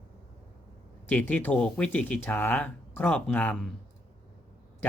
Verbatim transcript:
จิตที่ถูกวิจิกิจฉาครอบงำ